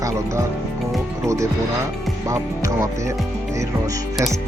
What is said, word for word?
কালো দাগ ও রোদে পোড়া ভাব কমাতে এর রস